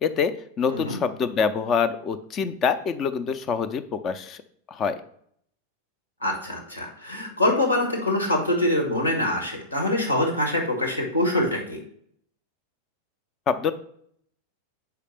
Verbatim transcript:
এতে নতুন শব্দ ব্যবহার ও চিন্তা এগুলো কিন্তু সহজেই প্রকাশ হয়। আচ্ছা, আচ্ছা। গল্প বানাতে কোনো শব্দ যদি মনে না আসে, তাহলে সহজ ভাষায় প্রকাশের কৌশলটা কি? শব্দ